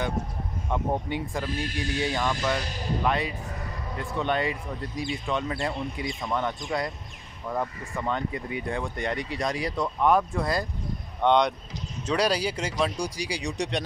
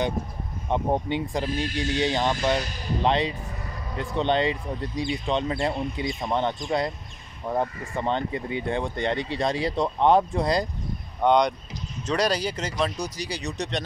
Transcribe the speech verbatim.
अब opening ceremony के लिए यहाँ पर लाइट्स, डिस्को लाइट्स और जितनी भी इंस्टॉलमेंट हैं उनके लिए सामान आ चुका है और अब उस सामान के ज़रिए जो है वो तैयारी की जा रही है। तो आप जो है आ, जुड़े रहिए क्रिक वन टू थ्री के यूट्यूब चैनल।